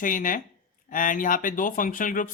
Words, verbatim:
chain है and यहाँ पे दो फंक्शनल ग्रुप्स